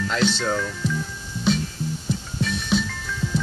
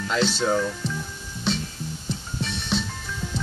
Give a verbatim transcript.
I S O